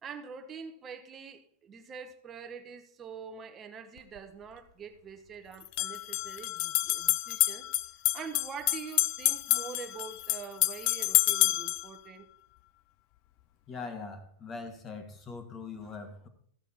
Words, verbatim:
And routine quietly decides priorities, so my energy does not get wasted on unnecessary deci- decisions. And what do you think more about uh, why a routine is important? Yeah, yeah, well said. So true. You have to.